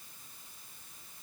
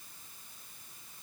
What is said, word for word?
(no speech)